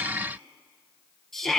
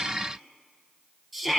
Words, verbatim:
Shut